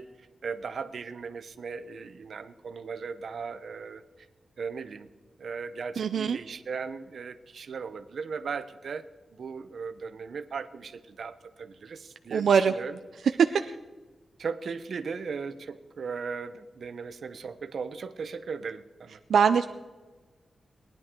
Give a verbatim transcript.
eee, daha derinlemesine, eee, inen konuları daha, eee, eee, ne bileyim, eee, Hı gerçekliğiyle hı. işleyen, eee, kişiler olabilir ve belki de bu, ııı, dönemi farklı bir şekilde atlatabiliriz diye Umarım. düşünüyorum. Çok keyifliydi. Eee, çok, eee, derinlemesine bir sohbet oldu. Çok teşekkür ederim sana. Ben de